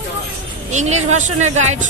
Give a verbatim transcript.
English ভার্সনের guide